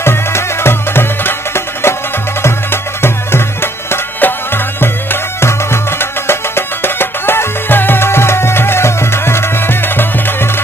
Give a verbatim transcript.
(no speech)